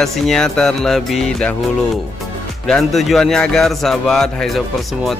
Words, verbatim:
terlebih dahulu. Dan tujuannya agar sahabat Highzopper semua